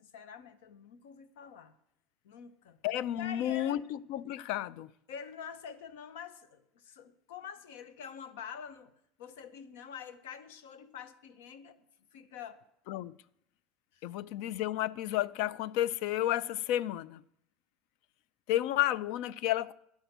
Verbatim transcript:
Sinceramente, eu nunca ouvi falar. Nunca. É muito ele, complicado. Ele não aceita não, mas como assim? Ele quer uma bala, você diz não, aí ele cai no choro e faz pirrenga, fica... Pronto. Eu vou te dizer um episódio que aconteceu essa semana. Tem uma aluna que ela